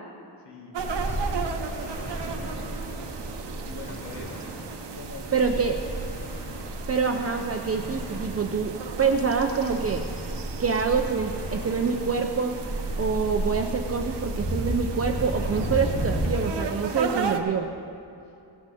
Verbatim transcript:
Pero que, pero ajá, o sea, ¿qué hiciste? Tipo, tú pensabas como que, ¿qué hago si este no es mi cuerpo? O voy a hacer cosas porque este no es mi cuerpo, o cómo fue la situación, o sea, cómo se desenvolvió.